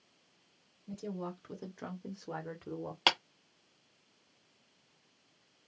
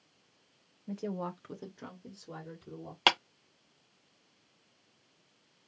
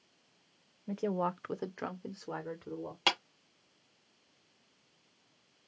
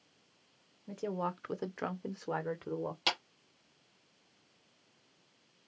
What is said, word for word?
Mitya walked with a drunken swagger to the wall.